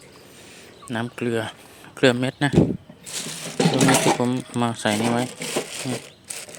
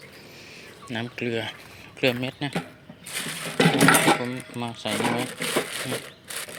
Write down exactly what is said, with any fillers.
น้ำเกลือเกลือเม็ดนะที่ผมมาใส่นี่ไว้